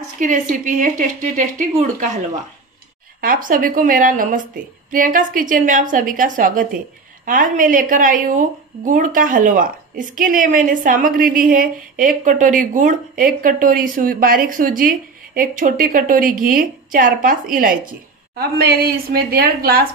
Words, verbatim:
आज की रेसिपी है टेस्टी टेस्टी गुड़ का हलवा। आप सभी को मेरा नमस्ते। प्रियंका's किचन में आप सभी का स्वागत है। आज मैं लेकर आई हूँ गुड़ का हलवा। इसके लिए मैंने सामग्री ली है एक कटोरी गुड़, एक कटोरी सू, बारीक सूजी, एक छोटी कटोरी घी, चार पांच इलायची। अब मैंने इसमें डेढ़ ग्लास